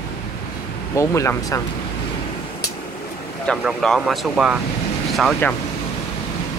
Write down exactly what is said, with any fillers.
bốn mươi lăm xăng. Trầm rồng đỏ mã số ba sáu trăm.